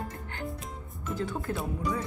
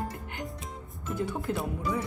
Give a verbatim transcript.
이제 토피 너무를